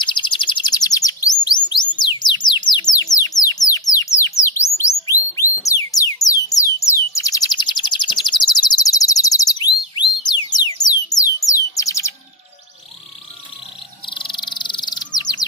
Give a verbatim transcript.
(no speech)